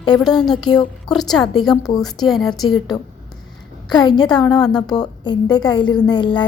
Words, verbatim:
എവിടെ നിന്നൊക്കെയോ കുറച്ചധികം positive energy കിട്ടും. കഴിഞ്ഞ തവണ വന്നപ്പോൾ എൻ്റെ കയ്യിലിരുന്ന എല്ലാ